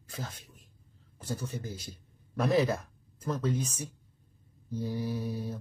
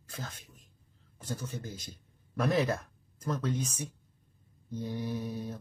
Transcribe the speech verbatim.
fẹ́ àfiwé kò sẹ́ni tó fẹ́ bẹ́ẹ̀ ṣe màmá ẹ̀dá tí wọ́n ń pe Lizzy ìyẹn